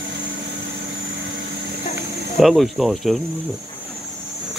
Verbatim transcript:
That looks nice, doesn't it?